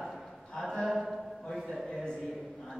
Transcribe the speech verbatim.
حتى heute er sie an